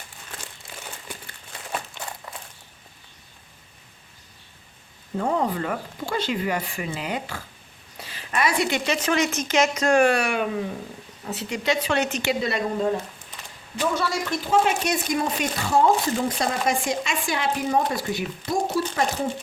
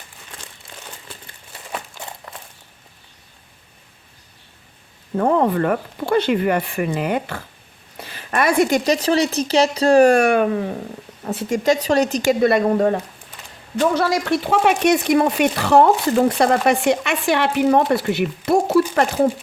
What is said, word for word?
Non, enveloppe. Pourquoi j'ai vu à fenêtre? Ah, c'était peut-être sur l'étiquette. Euh, c'était peut-être sur l'étiquette de la gondole. Donc, j'en ai pris trois paquets, ce qui m'en fait trente. Donc, ça va passer assez rapidement parce que j'ai beaucoup de patrons